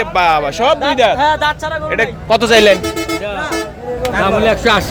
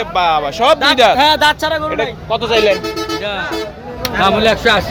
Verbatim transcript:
বাবা সব দুই দাঁত। হ্যাঁ দাঁত ছাড়া গরু। এটা কত চাইলেন? দাম হলো একশো আশি।